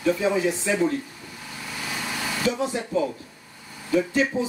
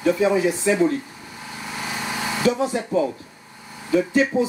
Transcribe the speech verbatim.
de faire un geste symbolique devant cette porte, de déposer